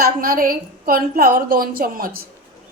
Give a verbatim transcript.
टाकणार आहे कॉर्नफ्लॉवर दोन चम्मच.